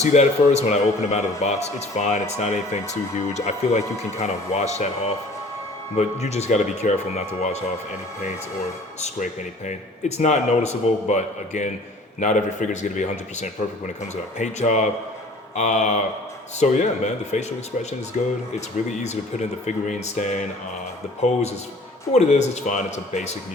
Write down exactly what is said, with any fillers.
see that at first when I open them out of the box. It's fine. It's not anything too huge. I feel like you can kind of wash that off, but you just got to be careful not to wash off any paint or scrape any paint. It's not noticeable, but again, not every figure is going to be one hundred percent perfect when it comes to a paint job. Uh, so yeah, man, the facial expression is good. It's really easy to put in the figurine stand. Uh, the pose is, for what it is, it's fine. It's a basic